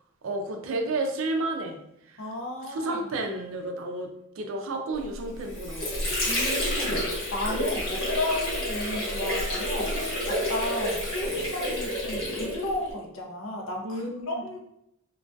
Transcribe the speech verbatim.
어, 그거 되게 쓸만해. 아. 수성펜으로 나오기도 하고 유성펜으로 나오기도 하고. 나는 어떤 종류 좋아하냐면 약간 요즘한 거 있잖아. 난 그런